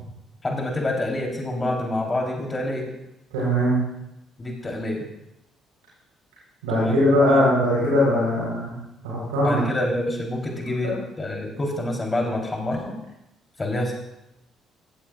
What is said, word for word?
لحد ما تبقى تقلية، تسيبهم بعض مع بعض يبقوا تقلية. تمام. دي التقلية. بعد كده بقى بعد كده بقى بعد كده يا باشا ممكن تجيب الكفتة مثلا بعد ما تحمرها تخليها